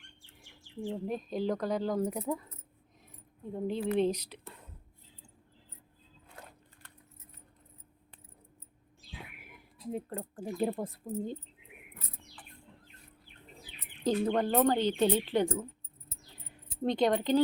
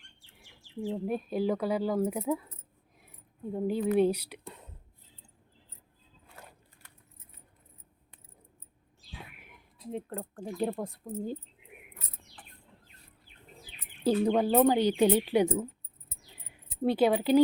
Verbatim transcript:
ఇదిగోండి ఎల్లో కలర్లో ఉంది కదా, ఇదిగోండి ఇవి వేస్ట్. ఇవి ఇక్కడ ఒక్క దగ్గర పసుపు ఉంది, ఎందువల్ల మరి తెలియట్లేదు. మీకు ఎవరికి